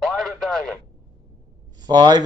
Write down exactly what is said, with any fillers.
Five a diamond. Five